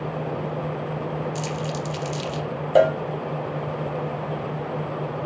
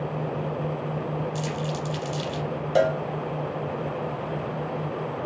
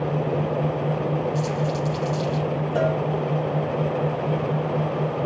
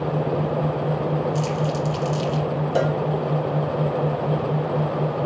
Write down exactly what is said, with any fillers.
(no speech)